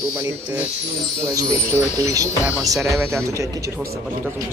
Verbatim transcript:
Itt U es B-től is el van szerelve, tehát hogyha egy kicsit hosszabbat utazunk,